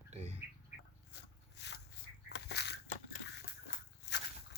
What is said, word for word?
đây.